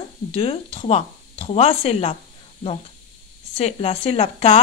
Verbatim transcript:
deux, trois. trois syllabes. Donc, c'est la syllabe K